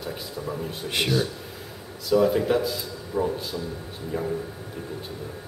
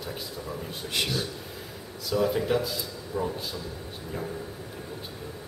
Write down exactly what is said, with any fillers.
text of our music. Sure. So I think that's brought some, some younger people to the